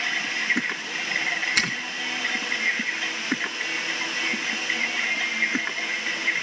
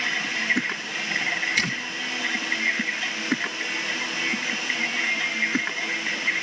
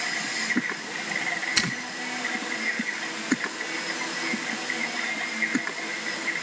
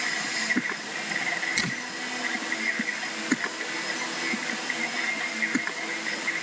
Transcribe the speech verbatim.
(no speech)